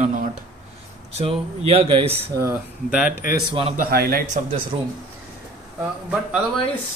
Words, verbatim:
or not. So yeah guys, uh, that is one of the highlights of this room, uh, but otherwise